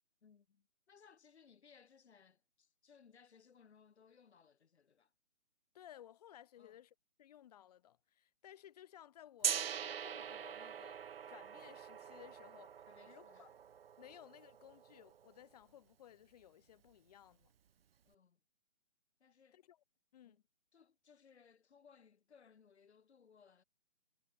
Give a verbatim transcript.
嗯，那像其实你毕业之前，就你在学习过程中都用到了这些，对吧？对，我后来学习的嗯时候是用到了的，但是就像在我痛苦的那个转变时期的时候，转变如果时间，能有那个工具，我在想会不会就是有一些不一样呢？嗯，但是但是，嗯，嗯，度就是通过你个人努力都度过了